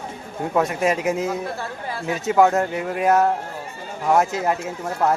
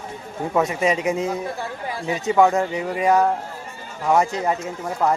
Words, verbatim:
तुम्ही पाहू शकता या ठिकाणी मिरची पावडर वेगवेगळ्या भावाचे या ठिकाणी तुम्हाला पाहायला